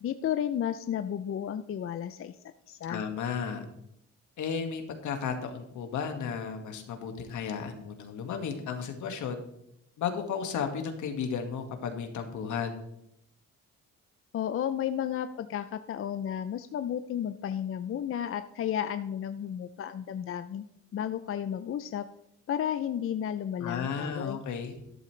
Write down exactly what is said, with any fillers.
Dito rin mas nabubuo ang tiwala sa isa't isa. Tama. Eh, may pagkakataon po ba na mas mabuting hayaan munang lumamig ang sitwasyon bago kausapin ang kaibigan mo kapag may tampuhan? Oo, may mga pagkakataon na mas mabuting magpahinga muna at hayaan munang humupa ang damdamin bago kayo mag-usap para hindi na lumala ang Ah, away. okay.